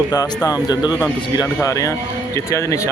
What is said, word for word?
ਗੁਰਦਾਸ ਧਾਮ ਜਲੰਧਰ ਤੋਂ ਤੁਹਾਨੂੰ ਤਸਵੀਰਾਂ ਦਿਖਾ ਰਹੇ ਹਾਂ, ਜਿੱਥੇ ਅੱਜ ਨਿਸ਼ਾਨ